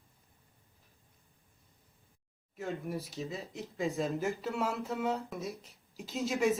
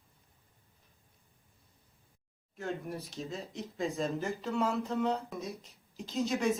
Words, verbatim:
Gördüğünüz gibi ilk bezem döktüm mantımı. İkinci bezem